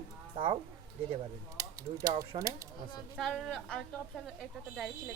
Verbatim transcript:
তাও দিতে পারবেন। দুইটা অপশনে আছে স্যার। আরেকটা অপশন, একটা তো ডাইরেক্ট